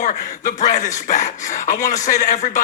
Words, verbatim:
The bread is back. I want to say to everybody,